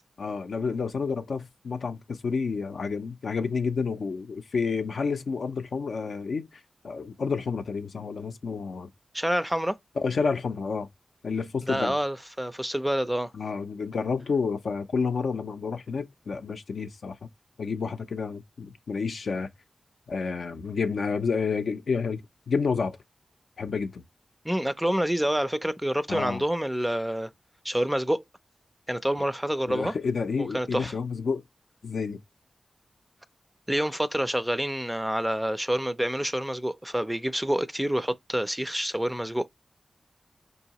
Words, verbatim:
اه لا لا، بس انا جربتها في مطعم كده سوري، عجب عجبتني جدا، وفي محل اسمه ارض الحمر، آه ايه آه ارض الحمرة تقريبا، صح ولا ده اسمه؟ شارع الحمراء. اه شارع الحمرة، اه اللي في وسط ده البلد. اه في في وسط البلد اه. اه جربته، فكل مره لما بروح هناك لا بشتريه الصراحه، بجيب واحده كده، ملاقيش آه جبنه، بز- آه، جبنه وزعتر، بحبها جدا. امم اكلهم لذيذ قوي على فكره. جربت من اه عندهم ال- شاورما سجق، كانت اول مره في حياتي اجربها ايه ده، ايه وكانت ايه ده تحفه. شباب سجق، ازاي دي؟ ليهم فتره شغالين على شاورما، بيعملوا شاورما سجق، فبيجيب سجق كتير ويحط سيخ شاورما سجق.